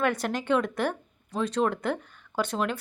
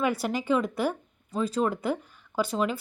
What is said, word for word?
വെളിച്ചെണ്ണയൊക്കെ കൊടുത്ത് ഒഴിച്ചു കൊടുത്ത് കുറച്ചും കൂടി